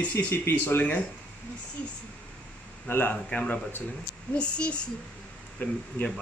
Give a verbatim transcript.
Mississippi சொல்லுங்க. Mississippi. நல்லா அந்த கேமரா பார்த்து சொல்லுங்க. மிசிசிபி. இங்க